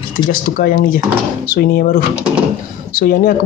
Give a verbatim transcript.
Kita just tukar yang ni je. So ini yang baru. So yang ni aku